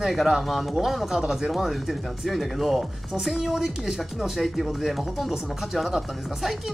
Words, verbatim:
ないから、まあ、あのごマナのカードがゼロマナで打てるっていうのは強いんだけど、その専用デッキでしか機能しないっていうことで、まあ、ほとんどその価値はなかったんですが、最近